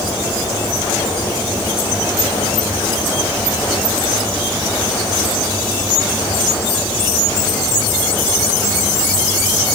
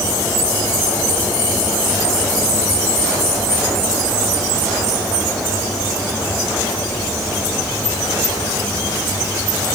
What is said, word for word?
(no speech)